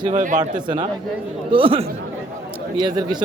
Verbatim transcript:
সেভাবে বাড়তেছে না, তো পেঁয়াজের কিছু